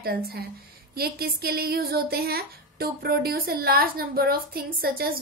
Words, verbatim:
Metals हैं। ये किसके लिए यूज होते हैं? To produce a large number of things such as